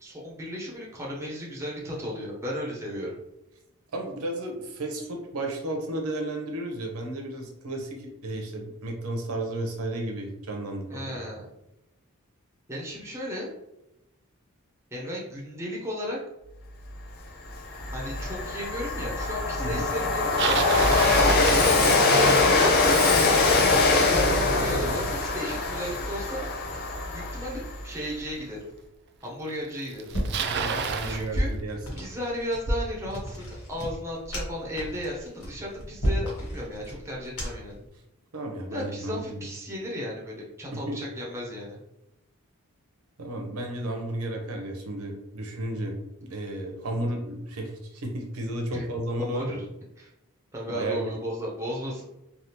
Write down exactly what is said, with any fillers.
Soğan birleşiyor, böyle karamelizli güzel bir tat oluyor. Ben öyle seviyorum. Abi biraz da fast food başlığı altında değerlendiriyoruz ya. Ben de biraz klasik e, işte McDonald's tarzı vesaire gibi canlandırmalı var. He. Yani şimdi şöyle, yani ben gündelik olarak hani çok yemiyorum ya. Şu an Hı pizza hı. isterim. Ama üç değişik güzellikte olsa büyük ihtimalle şeyciye giderim. Hamburgerciye giderim. Hamburger Çünkü yersin. pizza hani biraz daha hani rahatsın, ağzına atacağım falan, evde yersin de dışarıda pizzaya bilmiyorum yani, çok tercih etmem yani. Tamam ya, Ben bence de pizza hafif hamburger. pis yenir yani, böyle çatal bıçak yenmez yani. Tamam, bence de hamburger akar ya. Şimdi düşününce e, hamuru şey, şey pizzada çok fazla hamur var ya. Kabarır. Tabii abi, Bayağı o bir bozar. Bozmasın.